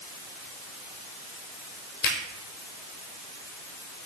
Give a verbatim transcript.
(no speech)